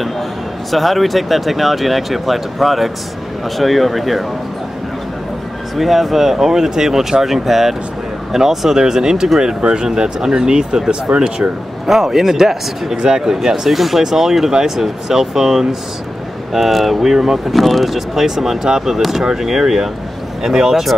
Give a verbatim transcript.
So how do we take that technology and actually apply it to products? I'll show you over here. So we have a over-the-table charging pad, and also there's an integrated version that's underneath of this furniture. Oh, in the desk. Exactly, yeah. So you can place all your devices, cell phones, uh, Wii remote controllers, just place them on top of this charging area, and they oh, all charge.